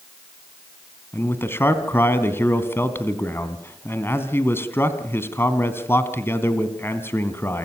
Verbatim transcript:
And with a sharp cry the hero fell to the ground, and as he was struck his comrades flocked together with answering cries.